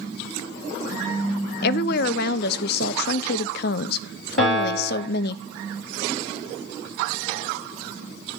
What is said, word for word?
Everywhere around us we saw truncated cones, formerly so many